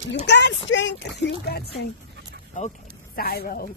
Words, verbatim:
You got strength. You got strength. Okay, Silo.